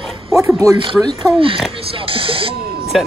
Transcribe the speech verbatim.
Like a blue street code.